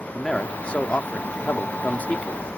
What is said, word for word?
The merit, so offered, double becomes equal.